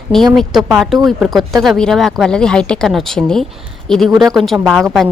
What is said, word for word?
నియోమిక్తో పాటు ఇప్పుడు కొత్తగా వీరవాక్ వాళ్ళది హైటెక్ అని వచ్చింది. ఇది కూడా కొంచెం బాగా పని